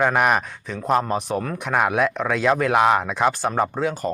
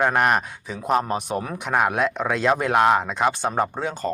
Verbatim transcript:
ารณาถึงความเหมาะสมขนาดและระยะเวลานะครับสำหรับเรื่องของ